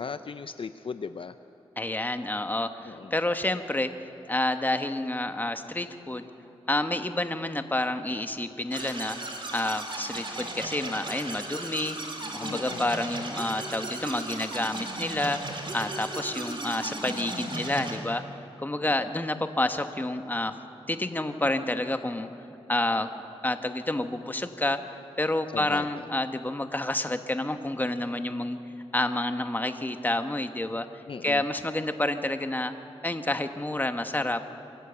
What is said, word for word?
At yun yung street food, 'di ba? Ayan, oo. Mm. Pero siyempre, ah, dahil nga, ah, street food, ah, may iba naman na parang iisipin nila na, ah, street food kasi ma ayun madumi, kumbaga parang yung, ah, tawag dito, mga ginagamit nila, ah, tapos yung, ah, sa paligid nila, 'di ba? Kumbaga dun na papasok yung, ah, titignan mo pa rin talaga kung, ah, ah, tawag dito, mabubusog ka, pero parang, Sabagay. ah, 'di ba magkakasakit ka naman kung gano'n naman yung mang ah, mga na makikita mo, eh, 'di ba? Kaya Mm. mas maganda pa rin talaga na ayun kahit mura, masarap.